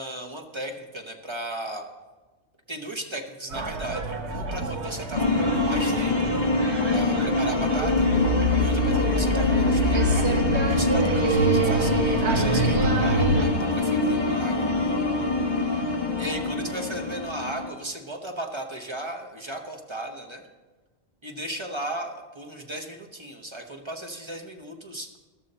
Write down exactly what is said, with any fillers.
uma técnica, né, para tem duas técnicas, na verdade. Uma para quando você está com mais tempo para preparar a batata, e outra para quando você está com menos tempo. Você está com menos tempo, você faz assim, você esquenta a água, para ferver a água. E aí, quando estiver fervendo a água, você bota a batata já, já cortada, né? E deixa lá por uns dez minutinhos. Aí, quando passa esses dez minutos,